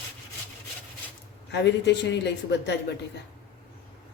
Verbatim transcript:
આવી રીતે છીણી લઈશું બધા જ બટેકા.